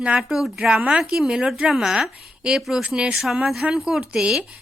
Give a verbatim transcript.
নাটক, ড্রামা কি মেলোড্রামা? এ প্রশ্নের সমাধান করতে